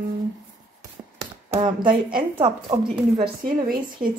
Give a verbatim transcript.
uh, dat je intapt op die universele wijsheid